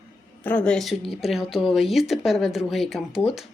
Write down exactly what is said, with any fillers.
Правда, я сьогодні приготувала їсти перше, друге і компот.